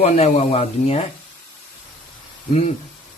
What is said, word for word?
One hour ładnie.